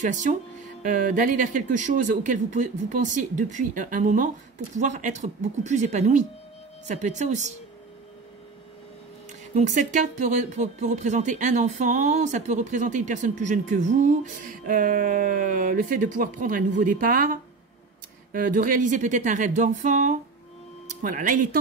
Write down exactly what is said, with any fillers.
situation, euh, d'aller vers quelque chose auquel vous, vous pensiez depuis un moment pour pouvoir être beaucoup plus épanoui. Ça peut être ça aussi. Donc cette carte peut, re, peut représenter un enfant, ça peut représenter une personne plus jeune que vous, euh, le fait de pouvoir prendre un nouveau départ, euh, de réaliser peut-être un rêve d'enfant. Voilà, là il est temps